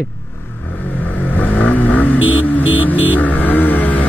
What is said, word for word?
(no speech)